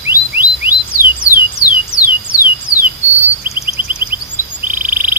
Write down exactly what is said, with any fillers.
(no speech)